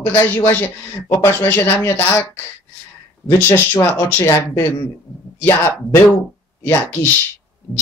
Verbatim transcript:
obraziła się, popatrzyła się na mnie tak, wytrzeszczyła oczy, jakbym ja był jakiś